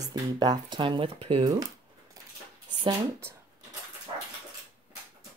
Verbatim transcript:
the Bath Time with Pooh scent.